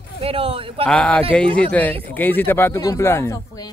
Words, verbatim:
Pero ah, ¿qué hiciste? ¿Qué hiciste para tu cumpleaños?